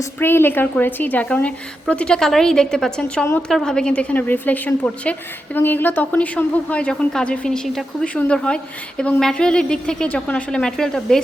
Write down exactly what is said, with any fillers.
spray lacquer করেছি, যার কারণে প্রতিটা কালারেই দেখতে পাচ্ছেন চমৎকারভাবে কিন্তু এখানে রিফ্লেকশন পড়ছে এবং এগুলো তখনই সম্ভব হয় যখন কাজের ফিনিশিংটা খুবই সুন্দর হয় এবং ম্যাটেরিয়ালের দিক থেকে যখন আসলে ম্যাটেরিয়ালটা বেস্ট